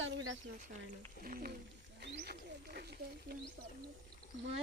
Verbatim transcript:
Aku udah selesai.